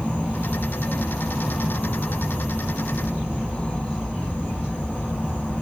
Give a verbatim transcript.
(no speech)